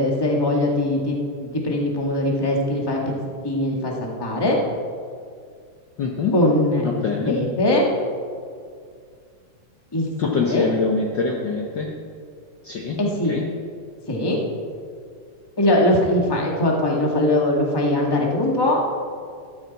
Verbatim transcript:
Se hai voglia di ti ti prendi i pomodori freschi, li fai a pezzettini e li fai saltare Mh-mh. con Va il bene. pepe il Tutto insieme sale devo mettere ovviamente. Eh Sì, sì, okay. sì. E lo lo f li fai poi poi lo fa lo lo fai andare per un po'